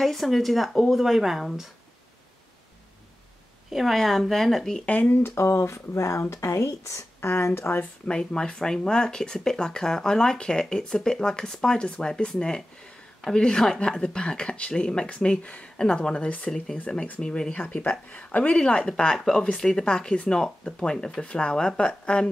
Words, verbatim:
Okay, so I'm going to do that all the way round. Here I am then at the end of round eight, and I've made my framework. It's a bit like a, I like it, it's a bit like a spider's web, isn't it? I really like that at the back actually. It makes me, another one of those silly things that makes me really happy. But I really like the back, but obviously the back is not the point of the flower. But um,